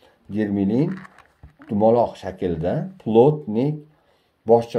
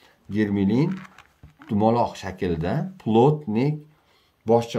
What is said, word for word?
germelin dumaloq shaklda plotnik boshcha